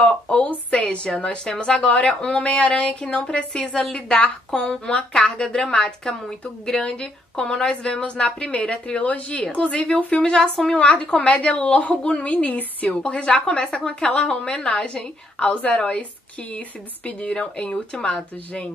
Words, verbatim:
Ou seja, nós temos agora um Homem-Aranha que não precisa lidar com uma carga dramática muito grande, como nós vemos na primeira trilogia. Inclusive, o filme já assume um ar de comédia logo no início, porque já começa com aquela homenagem aos heróis que se despediram em Ultimato, gente.